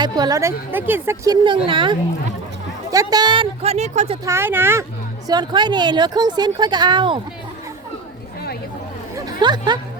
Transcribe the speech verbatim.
เผื่อเราได้ได้กินสักชิ้นหนึ่งนะเจ๊แตนคนนี้คนสุดท้ายนะส่วนค่อยนี่เหลือครึ่งชิ้นค่อยก็เอา